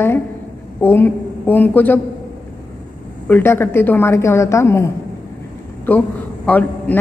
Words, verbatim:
है ओम, ओम को जब उल्टा करते तो हमारे क्या हो जाता है मुंह। तो और